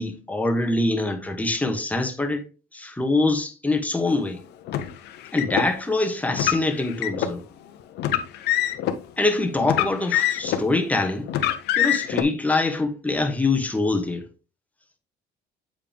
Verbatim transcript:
orderly in a traditional sense, but it flows in its own way. And that flow is fascinating to observe. And if we talk about the storytelling, you know, street life would play a huge role there.